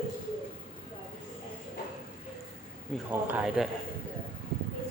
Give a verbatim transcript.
มีของขายด้วย